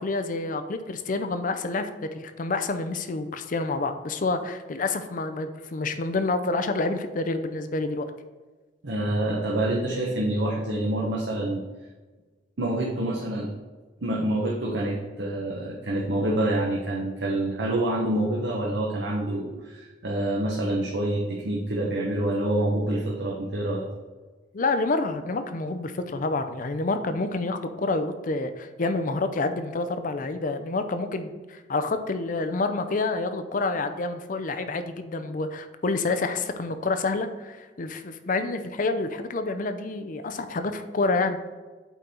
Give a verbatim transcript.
عقلية زي عقلية كريستيانو كان بقى أحسن لاعب في التاريخ، كان بقى أحسن من ميسي وكريستيانو مع بعض، بس هو للأسف ما ما- مش من ضمن أفضل عشر لاعبين في التاريخ بالنسبة لي دلوقتي. آه، طب هل انت شايف ان واحد زي نيمار مثلا موهبته مثلا م- موهبته كانت آه، كانت موهبة، يعني كان كان هل هو عنده موهبة ولا هو كان عنده آه، مثلا شوية تكنيك كده بيعمله، ولا هو موهوب بالفطرة؟ انت ايه رأيك؟ لا، نيمار نيمار كان موهوب بالفطره طبعا، يعني نيمار كان ممكن ياخد الكره ويقط، يعمل مهارات، يعدي من ثلاث اربع لعيبه. نيمار كان ممكن على خط ال- المرمى كده ياخد الكره ويعديها من فوق اللعيب عادي جدا ب- بكل سلاسه، يحسسك ان الكره سهله. الف- مع ان في الحقيقه الحاجات اللي هو بيعملها دي اصعب حاجات في الكوره يعني.